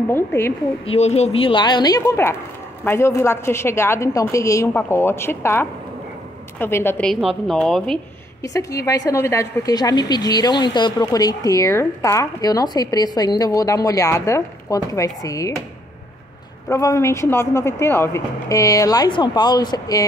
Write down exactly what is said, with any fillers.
um bom tempo e hoje eu vi lá, eu nem ia comprar, mas eu vi lá que tinha chegado, então peguei um pacote, tá? Eu vendo a três reais e noventa e nove centavos. Isso aqui vai ser novidade porque já me pediram, então eu procurei ter, tá? Eu não sei preço ainda, eu vou dar uma olhada quanto que vai ser. Provavelmente nove reais e noventa e nove centavos. É, lá em São Paulo, isso, é,